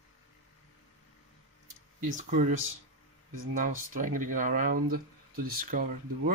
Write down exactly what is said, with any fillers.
He is curious, is now strangling around to discover the world.